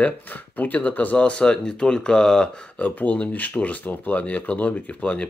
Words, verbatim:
Путин оказался не только полным ничтожеством в плане экономики, в плане